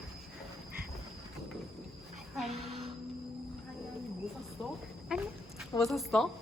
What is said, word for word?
하이, 하이, 뭐 샀어? 아니. 뭐 샀어?